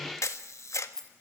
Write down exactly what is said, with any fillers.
(no speech)